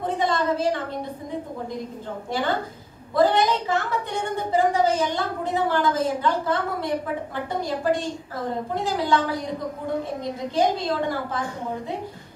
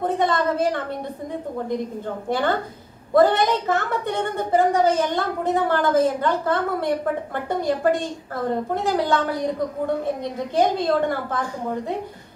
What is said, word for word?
புரிதலாகவே நாம் இன்று சிந்தித்துக் கொண்டிருக்கின்றோம். ஏன்னா ஒருவேளை காமத்திலிருந்து பிறந்தவை எல்லாம் புனிதமானவை என்றால் காமம் எப்படி மட்டும் எப்படி ஒரு புனிதம் இல்லாமல் இருக்கக்கூடும் என்கின்ற கேள்வியோடு நாம் பார்க்கும் பொழுது